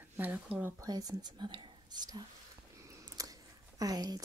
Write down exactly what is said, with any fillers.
medical role plays and some other stuff. I